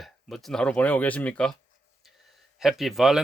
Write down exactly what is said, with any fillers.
멋진 하루 보내고 계십니까? 해피 발렌타인